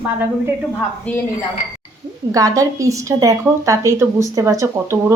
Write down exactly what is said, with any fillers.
বাঁধাকপিটা একটু ভাপ দিয়ে নিলাম। গাদার পিসটা দেখো, তাতেই তো বুঝতে পারছো কত বড়